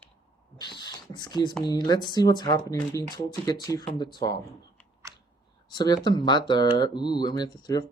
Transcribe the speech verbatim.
Excuse me. Let's see what's happening. I'm being told to get to you from the top. So we have the Mother. Ooh, and we have the Three of